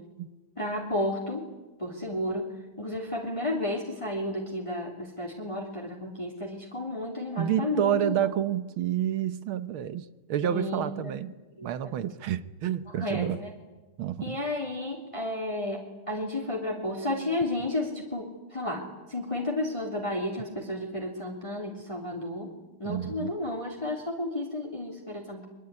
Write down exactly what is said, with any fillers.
para Porto, Porto Seguro. Inclusive, foi a primeira vez que saímos daqui da, da cidade que eu moro, Vitória da Conquista. A gente ficou muito animado. Vitória da Conquista, velho. Eu já ouvi falar também, mas eu não conheço. Não conhece, né? Uhum. E aí, é, a gente foi pra Porto. Só tinha gente, assim, tipo, sei lá, cinquenta pessoas da Bahia. Tinha as pessoas de Feira de Santana e de Salvador. Não de Salvador, não. Acho que era só Conquista e Feira de Santana.